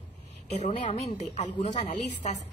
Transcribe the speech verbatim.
Erróneamente, algunos analistas